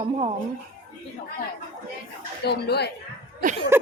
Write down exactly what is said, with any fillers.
หอมหอมดมด้วย